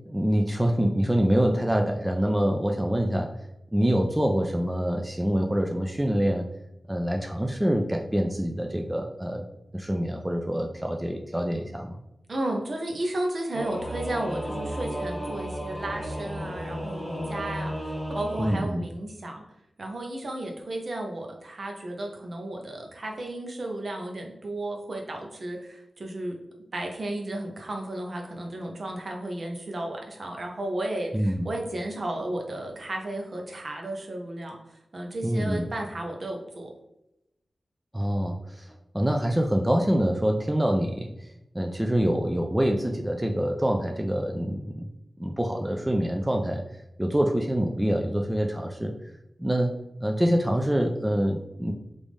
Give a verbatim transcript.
你说你你说你没有太大的改善，那么我想问一下，你有做过什么行为或者什么训练，呃，来尝试改变自己的这个呃睡眠，或者说调节调节一下吗？嗯，就是医生之前有推荐我，就是睡前做一些拉伸啊，然后瑜伽呀，包括还有嗯冥想。然后医生也推荐我，他觉得可能我的咖啡因摄入量有点多，会导致就是白天一直很亢奋的话，可能这种状态会延续到晚上。然后我也我也嗯减少了我的咖啡和茶的摄入量，嗯、这些嗯。办法我都有做。哦，哦，那还是很高兴的说听到你，嗯，其实有有为自己的这个状态，这个嗯嗯不好的睡眠状态，有做出一些努力啊，有做出一些尝试。那呃这些尝试，呃，